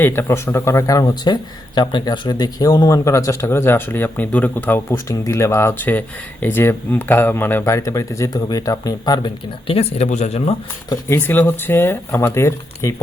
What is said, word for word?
এটা প্রশ্নটা করার কারণ হচ্ছে যে আপনাকে আসলে দেখে অনুমান করার চেষ্টা করে যে আসলে আপনি দূরে কোথাও পোস্টিং দিলে বা হচ্ছে এই যে মানে বাড়িতে বাড়িতে যেতে হবে এটা আপনি পারবেন কিনা, ঠিক আছে, এটা বোঝার জন্য। তো এই ছিল হচ্ছে আমাদের এই